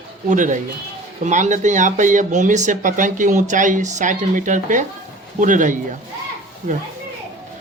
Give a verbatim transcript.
उड़ रही है। तो मान लेते हैं यहाँ पे ये भूमि से पतंग की ऊंचाई साठ मीटर पे उड़ रही है।